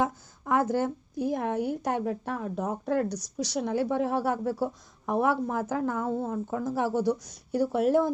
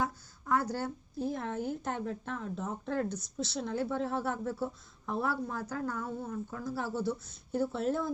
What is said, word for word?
ಆದರೆ ಈ ಈ ಟ್ಯಾಬ್ಲೆಟ್ನ ಡಾಕ್ಟರ್ ಡಿಸ್ಕ್ರಿಪ್ಷನಲ್ಲಿ ಬರೋ ಹಾಗಾಗಬೇಕು. ಅವಾಗ ಮಾತ್ರ ನಾವು ಅಂದ್ಕೊಂಡಂಗೆ ಆಗೋದು. ಇದಕ್ಕೆ ಒಳ್ಳೆ ಒಂದು